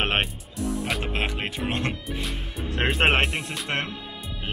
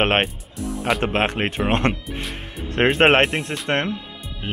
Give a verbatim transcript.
the light at the back later on. So here's the lighting system.